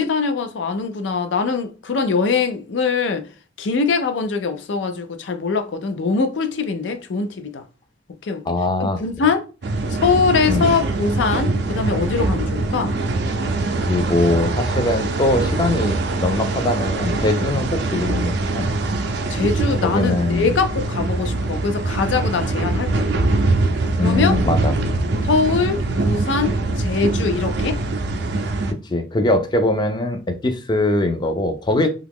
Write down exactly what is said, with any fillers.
다녀가서 아는구나. 나는 그런 여행을 길게 가본 적이 없어가지고 잘 몰랐거든. 너무 꿀팁인데? 좋은 팁이다. 오케이, 오케이. 그럼 아, 부산? 서울에서 부산, 그 다음에 어디로 가면 좋을까? 그리고 사실은 또 시간이 넉넉하다면 제주는 꼭 들리는 게 좋아요. 제주 나는 제주는, 내가 꼭 가보고 싶어. 그래서 가자고 나 제안할게. 음, 그러면 맞아. 서울, 부산, 제주 이렇게? 그치. 그게 어떻게 보면은 엑기스인 거고, 거기